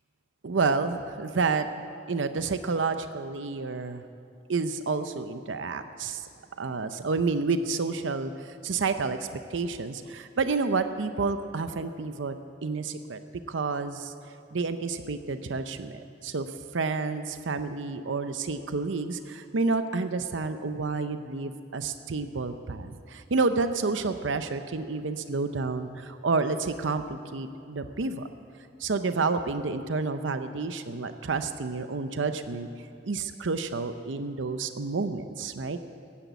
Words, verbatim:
Well, that, you know, the psychological layer is also interacts. Uh, so, I mean, with social societal expectations. But you know what? People often pivot in a secret because they anticipate the judgment. So friends, family, or the say colleagues may not understand why you live a stable path. You know, that social pressure can even slow down or let's say complicate the pivot. So developing the internal validation, like trusting your own judgment, is crucial in those moments, right?